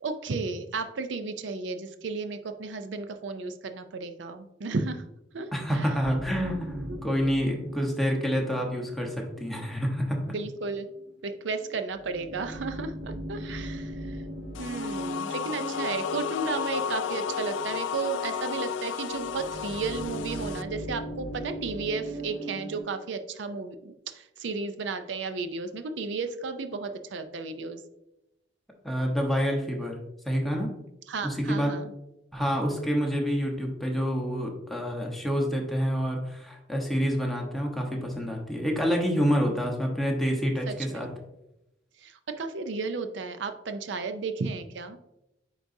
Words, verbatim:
Okay, Apple TV चाहिए जिसके लिए मेरे को अपने हस्बैंड का फ़ोन यूज़ करना पड़ेगा। कोई नहीं, कुछ देर के लिए तो आप यूज़ कर सकती हैं। बिल्कुल, रिक्वेस्ट करना पड़ेगा। हुँ, लेकिन अच्छा है, कोर्ट ड्रामा ये काफ़ी अच्छा लगता है। मेरे को ऐसा भी लगता है कि जो बहुत रियल मूवी हो ना, जैसे आपको पता है टीवीएफ एक है जो काफ़ी अच्छा मूवी सीरीज़ बनाते हैं या वीडियोज़। मेरे को टीवीएफ का भी बहुत अच्छा लगता है वीडियोज़। द वायरल फीवर, सही कहा ना? हाँ, उसी की हाँ, बात। हाँ। हाँ, उसके मुझे भी यूट्यूब पे जो शोज देते हैं और सीरीज बनाते हैं वो काफ़ी पसंद आती है। एक अलग ही ह्यूमर होता है उसमें, अपने देसी टच के सच में, साथ। और काफ़ी रियल होता है। आप पंचायत देखे हैं क्या?